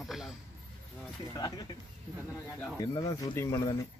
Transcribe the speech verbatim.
என்னதான் ஷூட்டிங் பண்ணதா நீ?